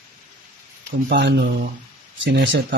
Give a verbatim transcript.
kung paano sineset